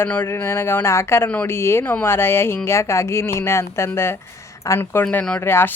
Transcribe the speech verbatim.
ನೋಡ್ರಿ ನನಗೆ ಅವನ ಆಕಾರ ನೋಡಿ ಏನೋ ಮಾರಾಯ ಹಿಂಗ್ಯಾಕೆ ಆಗಿ ನೀನು ಅಂತಂದು ಅಂದ್ಕೊಂಡೆ ನೋಡ್ರಿ. ಅಷ್ಟು